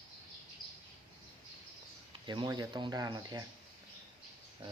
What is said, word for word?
เดี๋ยวมั่วจะต้องด้านนะเทีย